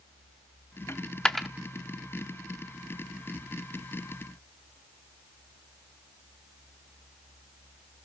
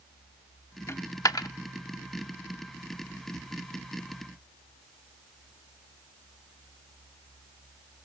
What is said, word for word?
(no speech)